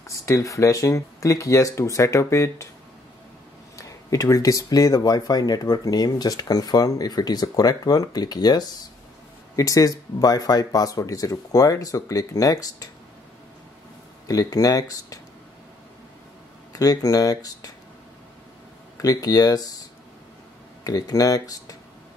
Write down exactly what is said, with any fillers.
still flashing. Click yes to set up it. It will display the Wi-Fi network name. Just confirm if it is a correct one. Click yes. It says Wi-Fi password is required, so click next. Click next. Click next. Click yes. Click next.